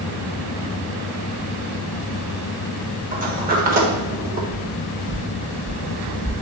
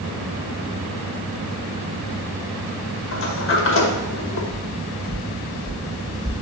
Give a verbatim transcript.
(no speech)